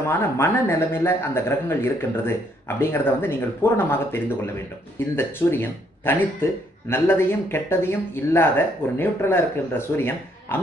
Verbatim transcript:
மன நிலைமையில அந்த கிரகங்கள் இருக்கின்றது அப்படிங்கிறத வந்து நீங்கள் பூரணமாக தெரிந்து கொள்ள வேண்டும். இந்த சூரியன் தனித்து நல்லதையும் கெட்டதையும் இல்லாத ஒரு நியூட்ரலா இருக்கின்ற சூரியன்